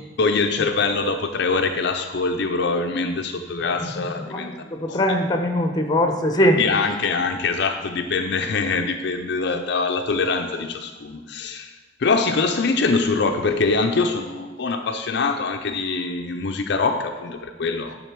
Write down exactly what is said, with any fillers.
Toglie il cervello dopo tre ore che l'ascolti, probabilmente sotto cassa diventa... Dopo trenta minuti forse, sì. E anche, anche, esatto, dipende, dipende dalla da, da tolleranza di ciascuno. Però sì, cosa stavi dicendo sul rock? Perché anch'io sono un po' un appassionato anche di musica rock, appunto per quello.